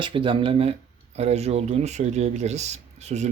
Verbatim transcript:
bir demleme aracı olduğunu söyleyebiliriz. Süzülme